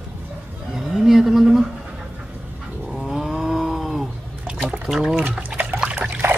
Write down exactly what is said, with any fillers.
Yang ini ya teman-teman. Wow, kotor.